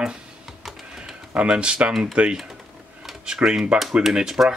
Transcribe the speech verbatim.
and then stand the screen back within its bracket.